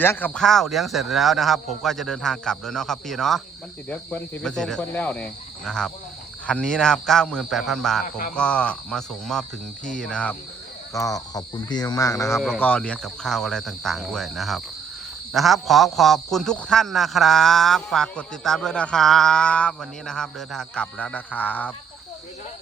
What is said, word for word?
เลี้ยงกับข้าวเลี้ยงเสร็จแล้วนะครับผมก็จะเดินทางกลับแล้วเนาะครับพี่เนาะมันสิเดือดเพิ่นสิไปส่งเพิ่นแล้วเนี่ยนะครับคันนี้นะครับ เก้าหมื่นแปดพัน บาทผมก็มาส่งมอบถึงที่นะครับก็ขอบคุณพี่มากๆนะครับแล้วก็เลี้ยงกับข้าวอะไรต่างๆด้วยนะครับนะครับขอขอบคุณทุกท่านนะครับฝากกดติดตามด้วยนะครับวันนี้นะครับเดินทางกลับแล้วนะครับ